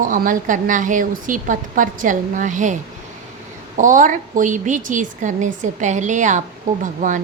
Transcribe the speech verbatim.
अमल करना है, उसी पथ पर चलना है। और कोई भी चीज़ करने से पहले आपको भगवान